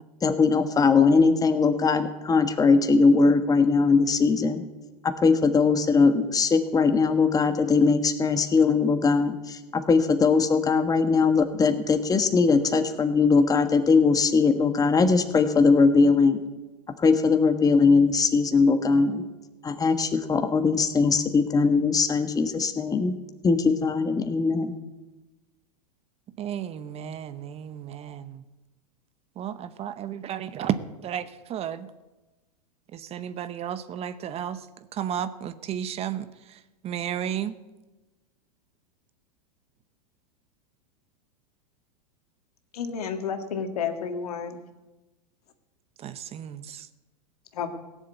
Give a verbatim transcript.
that we don't follow anything, Lord God, contrary to your word right now in this season. I pray for those that are sick right now, Lord God, that they may experience healing, Lord God. I pray for those, Lord God, right now look, that, that just need a touch from you, Lord God, that they will see it, Lord God. I just pray for the revealing. I pray for the revealing in this season, Lord God. I ask you for all these things to be done in your Son, Jesus' name. Thank you, God, and amen. Amen, amen. Well, I brought everybody up that I could. Is anybody else would like to else come up? Letitia, Mary. Amen. Blessings to everyone. Blessings. Um,